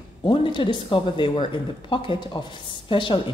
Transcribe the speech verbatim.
only to discover they were in the pocket of special